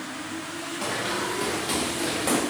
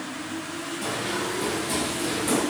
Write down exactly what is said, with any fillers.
(no speech)